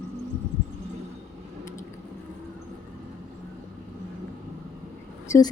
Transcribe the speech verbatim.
చూసి